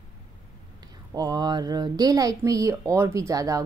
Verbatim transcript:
और day light में ये और भी ज़्यादा